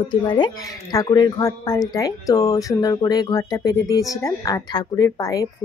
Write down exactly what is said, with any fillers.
প্রতিবারে ঠাকুরের ঘট পাল্টায়, তো সুন্দর করে ঘরটা পেতে দিয়েছিলাম আর ঠাকুরের পায়ে